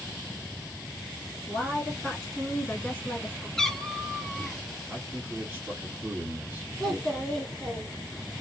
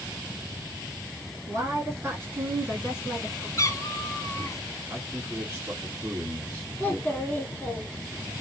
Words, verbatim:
Why the thoughts to me are just like a tap. I think we have struck a clue in this. It's a reason.